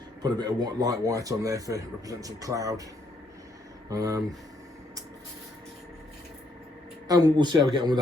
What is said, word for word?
Put a bit of white, light white on there for representing some cloud. Um, and we'll see how we get on with that.